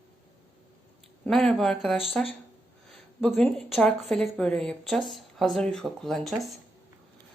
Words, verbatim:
Merhaba arkadaşlar. Bugün çarkıfelek böreği yapacağız. Hazır yufka kullanacağız.